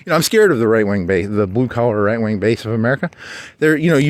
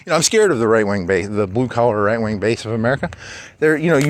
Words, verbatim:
You know, I'm scared of the right-wing base, the blue-collar right-wing base of America. They're, you know,